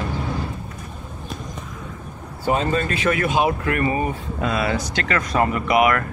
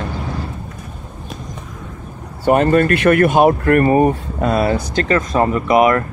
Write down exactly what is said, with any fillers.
So I'm going to show you how to remove uh, sticker from the car.